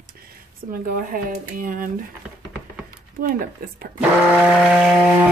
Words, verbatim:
So I'm gonna go ahead and blend up this part.